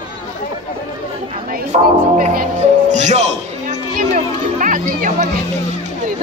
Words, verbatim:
Yo!